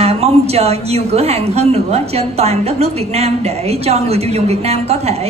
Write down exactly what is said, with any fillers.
Mong chờ nhiều cửa hàng hơn nữa trên toàn đất nước Việt Nam để cho người tiêu dùng Việt Nam có thể